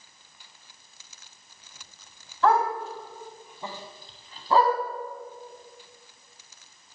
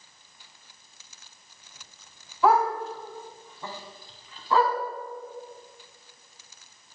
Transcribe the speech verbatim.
(no speech)